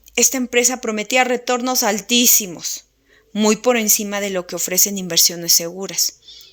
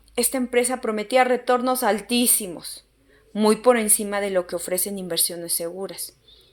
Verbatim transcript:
Esta empresa prometía retornos altísimos, muy por encima de lo que ofrecen inversiones seguras.